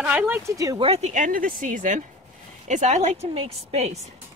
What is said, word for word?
What I like to do, we're at the end of the season, is I like to make space